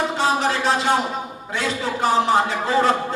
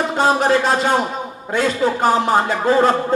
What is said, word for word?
काम गरेका छौं र यस्तो काममा हामीले गौरव